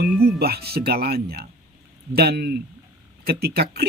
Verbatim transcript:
mengubah segalanya. Dan ketika Kristus